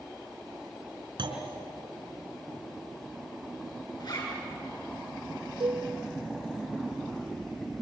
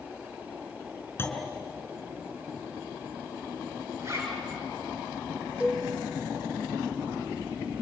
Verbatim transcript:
(no speech)